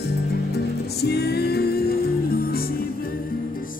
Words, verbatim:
Cielo, si ves